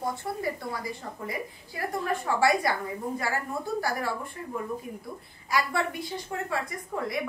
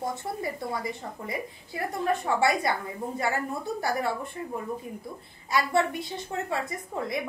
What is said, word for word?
পছন্দের তোমাদের সকলের, সেটা তোমরা সবাই জানো। এবং যারা নতুন তাদের অবশ্যই বলবো কিন্তু একবার বিশ্বাস করে পারচেস করলে